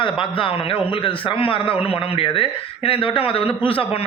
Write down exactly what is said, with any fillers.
அதை பார்த்து தான் ஆகணுங்க. உங்களுக்கு அது சிரமமாக இருந்தால் ஒன்றும் பண்ண முடியாது. ஏன்னா இந்த வட்டம் அதை வந்து புதுசாக பண்ண